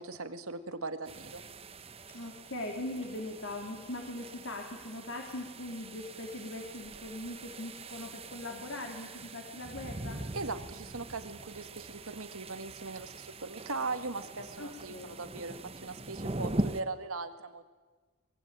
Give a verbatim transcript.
serve solo per rubare da Dio. Ok, quindi venuta un'ultima curiosità, ci sono casi in cui due specie diverse di formiche finiscono per collaborare per darsi la guerra? Esatto, ci sono casi in cui due specie di formiche vivono insieme nello stesso formicaio, ma spesso non si aiutano davvero, infatti una specie può tollerare l'altra,